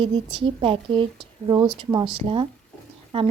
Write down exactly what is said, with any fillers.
দিয়ে দিচ্ছি packet roast মশলা।